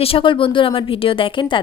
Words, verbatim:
যে সকল বন্ধুরা আমার ভিডিও দেখেন